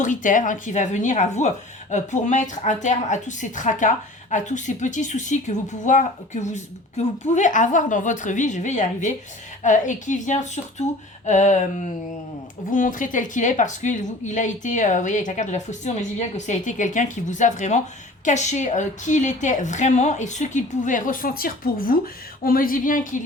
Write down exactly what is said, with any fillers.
autoritaire hein, qui va venir à vous euh, pour mettre un terme à tous ces tracas, à tous ces petits soucis que vous, pouvoir, que vous, que vous pouvez avoir dans votre vie, je vais y arriver, euh, et qui vient surtout euh, vous montrer tel qu'il est, parce qu'il il a été, euh, vous voyez avec la carte de la fausseté, on me dit bien que ça a été quelqu'un qui vous a vraiment caché euh, qui il était vraiment et ce qu'il pouvait ressentir pour vous. On me dit bien qu'il